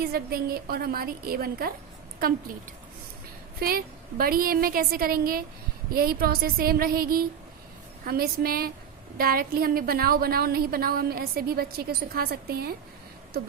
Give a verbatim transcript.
रख देंगे और हमारी ए बनकर कंप्लीट। फिर बड़ी ए में कैसे करेंगे, यही प्रोसेस सेम रहेगी। हम इसमें डायरेक्टली हमें बनाओ बनाओ नहीं बनाओ हम ऐसे भी बच्चे को सिखा सकते हैं। तो